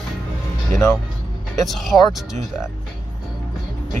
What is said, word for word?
You know, it's hard to do that